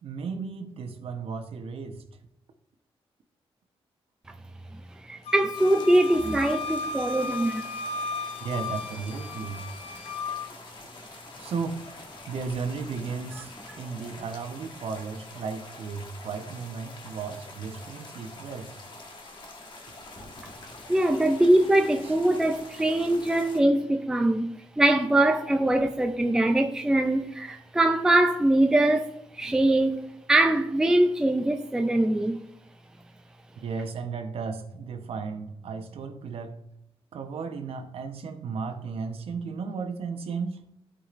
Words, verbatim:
Maybe this one was erased. And so they decide to follow the map. Yes, absolutely. So their journey begins in the Aravalli forest like a quiet moment was whispering secrets. Yeah, the deeper they go, the stranger things become. Like birds avoid a certain direction, compass needles shake, and wind changes suddenly. Yes, and at dusk they find a stone pillar covered in an ancient marking. Ancient, you know what is ancient?